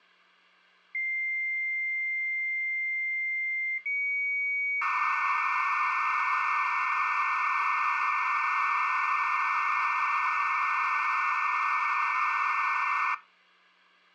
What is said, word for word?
(no speech)